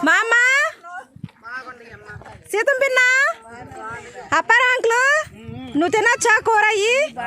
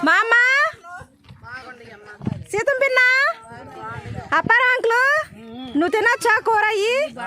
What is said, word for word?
మామ సీతం పిన్న అప్పారా అంకులు నువ్వు తినొచ్చా కూర అయ్యి